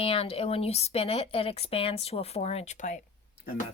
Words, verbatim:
and when you spin it, it expands to a four inch pipe. And that's